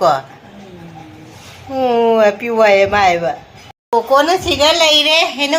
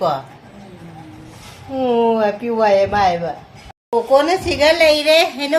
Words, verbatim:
હું પીવાય એમાં આવ્યા કોને સિગર લઈ રે એનો